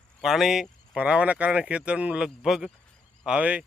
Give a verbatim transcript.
પાણી ભરાવાના કારણે ખેતરનું લગભગ હવે